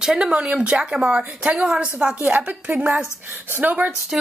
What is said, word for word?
Chandemonium, Jack M R, Tango Hanasafaki, Epic Pigmask, Snowbirds two,